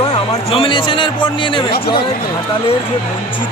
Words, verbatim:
নমিনেশনের পর নিয়ে নেবে। ঘাটালের যে বঞ্চিত